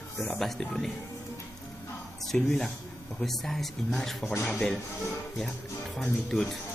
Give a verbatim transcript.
de la base de données. Celui-là, Resized Image for Label. Il y a trois méthodes.